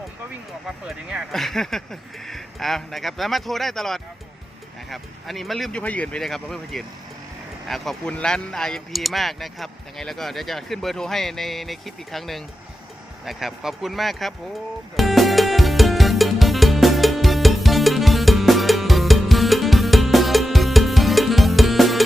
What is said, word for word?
ผมก็วิ่งออกมาเปิดอย่างเงี้ยครับเอานะครับสามารถโทรได้ตลอดนะครับอันนี้มันลืมอยู่พยืนไปเลยครับเพื่อนพยืนขอบคุณร้าน ไอ เอ็ม พี มากนะครับยังไงแล้วก็เดี๋ยวจะขึ้นเบอร์โทรให้ในในคลิปอีกครั้งหนึ่งนะครับขอบคุณมากครับผม